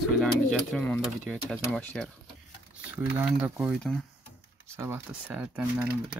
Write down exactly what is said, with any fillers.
Suylarını da gətirim, onda videoya təzədən başlayarıq. Suylarını da qoydum. Sabah da səhərdən mənim belə